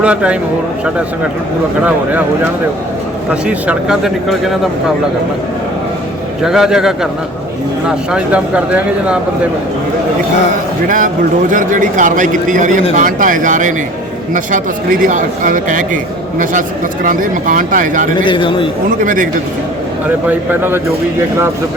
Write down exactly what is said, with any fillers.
ਥੋੜਾ ਟਾਈਮ ਹੋਰ ਸਾਡਾ ਸੰਗਠਨ ਪੂਰਾ ਖੜਾ ਹੋ ਰਿਹਾ, ਹੋ ਜਾਣ ਦਿਓ। ਅਸੀਂ ਸੜਕਾਂ 'ਤੇ ਨਿਕਲ ਕੇ ਇਹਨਾਂ ਦਾ ਮੁਕਾਬਲਾ ਕਰਨਾ, ਜਗ੍ਹਾ ਜਗ੍ਹਾ ਕਰਨਾ, ਨਾਸਾਂ 'ਚ ਦਮ ਕਰ ਦਿਆਂਗੇ ਜੇ ਨਾ ਬੰਦੇ ਮਿਲੇ। ਜਿਹੜਾ ਬੁਲਡੋਜ਼ਰ ਜਿਹੜੀ ਕਾਰਵਾਈ ਕੀਤੀ ਜਾ ਰਹੀ ਹੈ, ਮਕਾਨ ਢਾਏ ਜਾ ਰਹੇ ਨੇ, ਨਸ਼ਾ ਤਸਕਰੀ ਦੀ ਕਹਿ ਕੇ ਨਸ਼ਾ ਤਸਕਰਾਂ ਦੇ ਮਕਾਨ ਢਾਏ ਜਾ ਰਹੇ ਨੇ, ਉਹਨੂੰ ਕਿਵੇਂ ਦੇਖਦੇ ਤੁਸੀਂ? ਅਰੇ ਭਾਈ ਪਹਿਲਾਂ ਤਾਂ ਜੋਗੀ ਜੇ ਖਿਲਾਫ